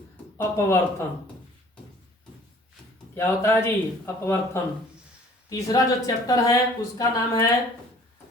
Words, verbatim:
अपवर्तन। क्या होता है जी? अपवर्तन। तीसरा जो चैप्टर है उसका नाम है